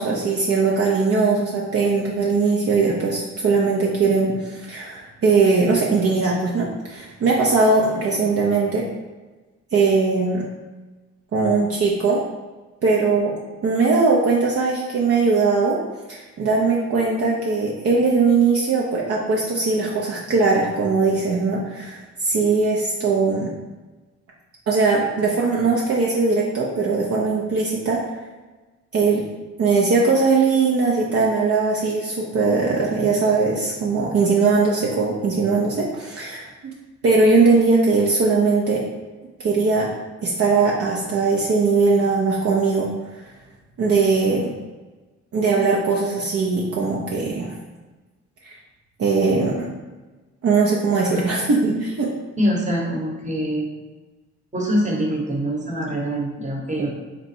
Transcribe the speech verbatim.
así siendo cariñosos, atentos al inicio y después solamente quieren, eh, no sé, intimidad, ¿no? Me ha pasado recientemente eh, con un chico, pero me he dado cuenta, ¿sabes qué me ha ayudado? Darme cuenta que él desde un inicio pues, ha puesto sí las cosas claras, como dicen, ¿no? Sí, esto, o sea, de forma, no es que haya sido directo, pero de forma implícita, él me decía cosas lindas y tal, me hablaba así súper, ya sabes, como insinuándose, como insinuándose, pero yo entendía que él solamente quería estar hasta ese nivel nada más conmigo, de, de hablar cosas así como que, eh, no sé cómo decirlo. Sí, o sea, como que puso ese límite, ¿no? Esa barrera entre, ok,